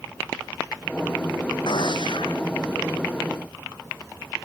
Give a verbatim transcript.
(no speech)